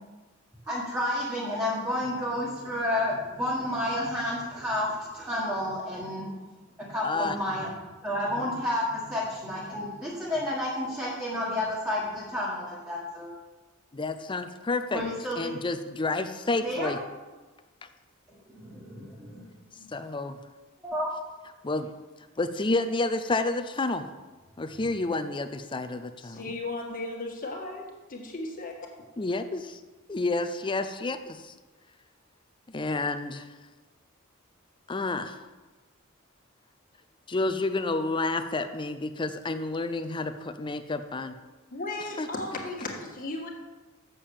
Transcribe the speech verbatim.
I'm driving and I'm going to go through a one mile hand-carved tunnel in a couple uh. of miles. So I won't have reception. I can listen in and I can check in on the other side of the tunnel if that's a... That sounds perfect. And just drive safely. There? So, we'll, we'll see you on the other side of the tunnel. Or hear you on the other side of the tunnel. See you on the other side, did she say? Yes, yes, yes, yes. And, ah, Jules, you're going to laugh at me because I'm learning how to put makeup on. When? Oh, because you would